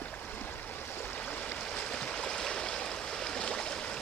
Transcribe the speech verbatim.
(no speech)